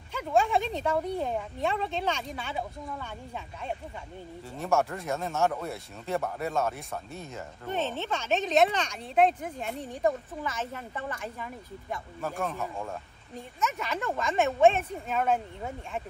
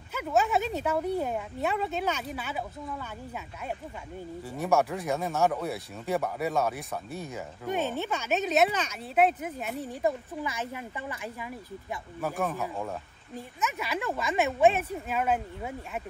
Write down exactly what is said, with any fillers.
他主要他给你倒地下呀，你要说给垃圾拿走送到垃圾箱，咱也不反对你。你把值钱的拿走也行，别把这垃圾散地下，是不？对，你把这个连垃圾带值钱的，你都送垃圾箱，你到垃圾箱里去挑去，那更好了。你那咱都完美，我也请教了，你说你还得